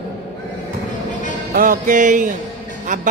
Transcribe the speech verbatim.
Okay.